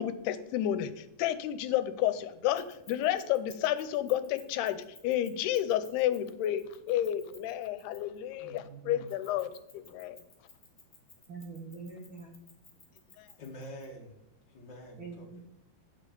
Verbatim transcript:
with testimony. Thank you, Jesus, because you are God. The rest of the service, oh God, take charge. In Jesus' name we pray. Amen. Hallelujah. Praise the Lord. Amen. Amen. Amen. Amen. Amen.